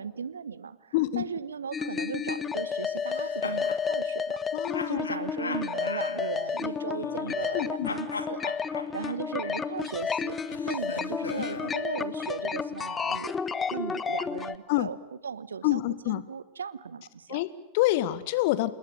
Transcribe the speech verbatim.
人盯着你嘛。但是你有没有可能就找一个学习搭子跟你一块儿学的？就是假如说你们两个人一周见个两三次，然后就是如何学习，那你们就是在不学这个新的能力，两个人有互动就相互监督，这样可能能行。哎，对呀、啊，这个我倒